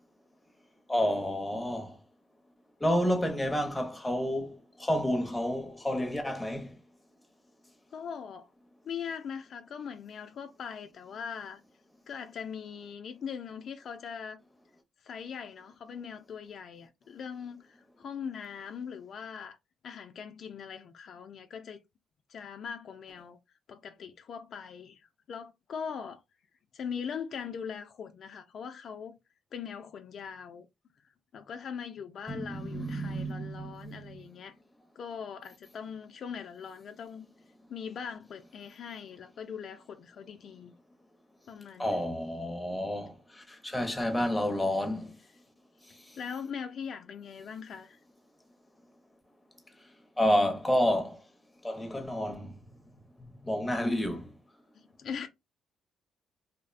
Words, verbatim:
อ๋อแล้วเราเป็นไงบ้างครับเขาข้อมูลเขาเขาเลี้ยงยากไหมก็ไม่ยากนะคะก็เหมือนแมวทั่วไปแต่ว่าก็อาจจะมีนิดนึงตรงที่เขาจะไซส์ใหญ่เนาะเขาเป็นแมวตัวใหญ่อะเรื่องห้องน้ำหรือว่าอาหารการกินอะไรของเขาเงี้ยก็จะจะมากกว่าแมวปกติทั่วไปแล้วก็จะมีเรื่องการดูแลขนนะคะเพราะว่าเขาเป็นแมวขนยาวแล้วก็ถ้ามาอยู่บ้านเราอยู่ไทยร้อนๆอะไรอย่างเงี้ย ก็อาจจะต้องช่วงไหนร้อนๆก็ต้องมีบ้างเปิดแอร์ให้แล้วก็ดูแลขนเขาดีๆประมาณอ๋อนั้นใช่ใช่บ้านเราร้อนแล้วแมวพี่อยากเป็นไงบ้างคะเอ่อก็ตอนนี้ก็นอนมองหน้าพี่อยู่